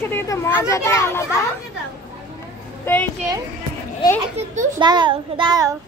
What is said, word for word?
তো মজাটাই আলাদা। তো এই যে দাঁড়াও দাঁড়াও